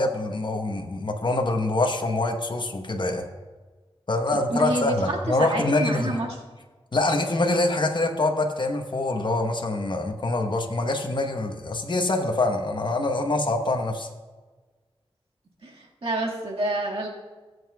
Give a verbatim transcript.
بالم- مكرونه بالمشروم وايت صوص وكده يعني. فلا طلعت ما هي سهله، بيتحط انا رحت ساعات دماغي معاها بال... مشروم. لا انا جه في دماغي اللي هي الحاجات اللي هي بتقعد بقى تتعمل فوق، اللي هو مثلا مكرونه بالبشاميل، ما جاش في دماغي ال- اصل دي سهله فعلا، انا انا انا صعبتها على نفسي. لا بس ده